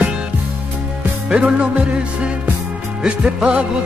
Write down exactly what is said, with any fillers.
pero él no merece este pago